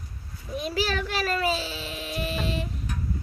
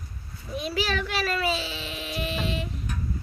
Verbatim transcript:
Ini biar kan